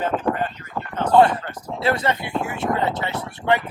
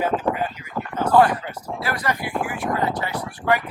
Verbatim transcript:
About the crowd here at Newcastle. Oh, there was actually a huge crowd, Jason. It was great.